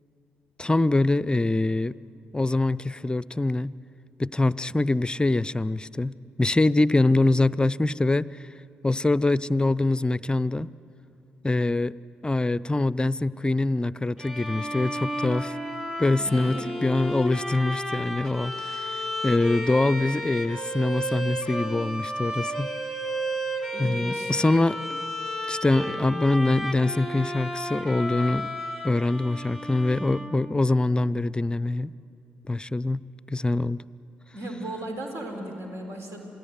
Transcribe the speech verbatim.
Tam böyle, eee, o zamanki flörtümle bir tartışma gibi bir şey yaşanmıştı. Bir şey deyip yanımdan uzaklaşmıştı ve o sırada içinde olduğumuz mekanda eee, aaa, tam o Dancing Queen'in nakaratı girmişti ve çok tuhaf, böyle sinematik bir an oluşturmuştu yani o an. Eee, doğal bir, eee, sinema sahnesi gibi olmuştu orası. Eee, sonra işte bana Dan Dancing Queen şarkısı olduğunu öğrendim o şarkının ve o o o zamandan beri dinlemeye başladım. Güzel oldu. Bu olaydan sonra mı dinlemeye başladın?